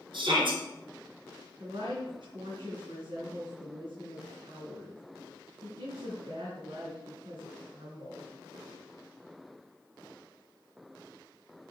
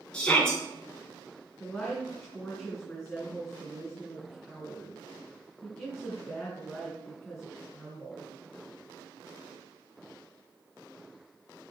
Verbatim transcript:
Shit! The light torches resembles the wisdom of cowards. It gives a bad light because it's humble.